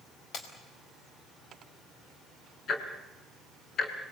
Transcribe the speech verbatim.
(no speech)